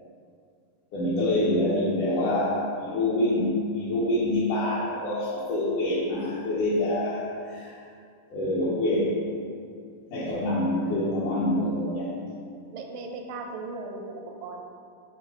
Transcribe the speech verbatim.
ตัวนี้ก็เลยเหลืออยู่แต่ว่ามีลู่วิ่งมีลู่วิ่งที่บ้านแล้วก็ขอฝึกเวทมาเพื่อที่จะเออยกเวทให้กำลังมันขึ้นมาบ้างอะไรแบบเนี้ยไม่ไม่ไม่กล้าซื้อเลยมีแต่อุปกรณ์